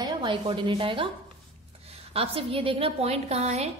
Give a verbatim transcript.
है, Y coordinate आएगा। आप सिर्फ ये देखना पॉइंट कहाँ है,